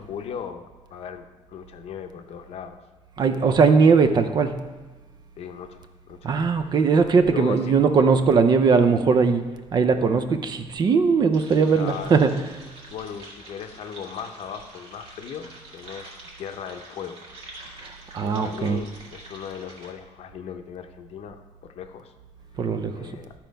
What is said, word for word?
julio va a haber mucha nieve por todos lados. Hay, o sea, hay nieve tal cual. Sí, mucho, mucho. Ah, ok. Eso fíjate que no, yo no conozco la nieve, a lo mejor ahí, ahí la conozco y sí, sí me gustaría verla. Ah, bueno, y si querés algo más abajo y más frío, tenés Tierra del Fuego. Ah, ok. Es uno de los lugares más lindos que tiene Argentina, por lejos. Por lo lejos, sí.